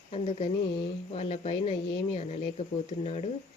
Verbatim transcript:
అందుకని వాళ్ళ పైన ఏమీ అనలేకపోతున్నాడు.